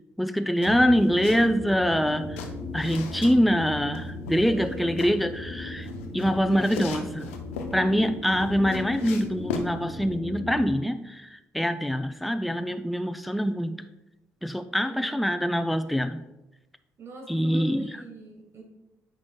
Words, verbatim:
música italiana, inglesa, argentina, grega, porque ela é grega, e uma voz maravilhosa. Para mim, a Ave Maria mais linda do mundo na voz feminina, para mim, né? É a dela, sabe? Ela me, me emociona muito. Eu sou apaixonada na voz dela. Nossa, e...